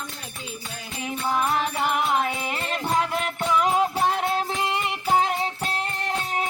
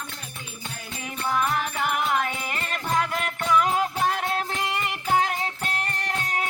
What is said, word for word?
महिमा गाए भक्तों पर भी करते